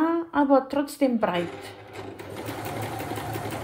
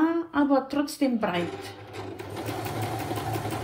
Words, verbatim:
aber trotzdem breit.